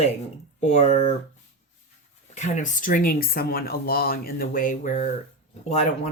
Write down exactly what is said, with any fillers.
or kind of stringing someone along in the way where, well, I don't want